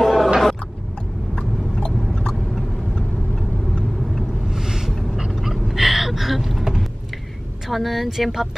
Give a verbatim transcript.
저는 지금 밥